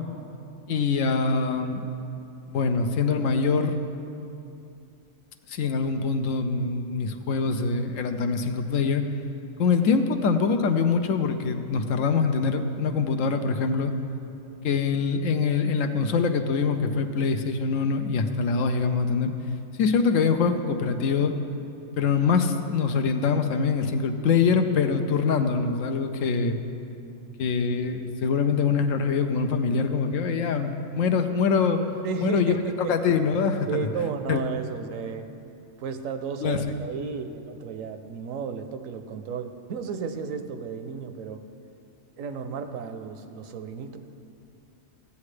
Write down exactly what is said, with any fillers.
Y ah, bueno, siendo el mayor, sí, en algún punto mm, mis juegos eh, eran también single player. Con el tiempo tampoco cambió mucho porque nos tardamos en tener una computadora, por ejemplo, que el- en, el- en la consola que tuvimos, que fue PlayStation uno y hasta la dos llegamos a tener. Sí, es cierto que había un juego cooperativo, pero más nos orientábamos también en el single player, pero turnándonos, algo que, que seguramente alguna vez lo habrás vivido con un familiar, como que, oye, ya, muero, muero, muero yo, te toca a ti, ¿no? Sí, cómo no, eso, se puede estar dos horas Clásico. ahí y el otro ya, ni modo, le toque el control. No sé si hacías esto de niño, pero era normal para los, los sobrinitos.